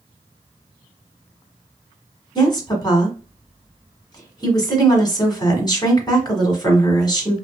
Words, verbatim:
Yes, Papa. He was sitting on a sofa and shrank back a little from her as she